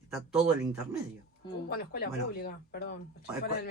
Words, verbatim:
está todo el intermedio. Uh, bueno, escuela bueno, pública, perdón. Escuela,